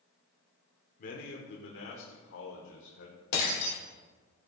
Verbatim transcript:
Many of the monastic colleges had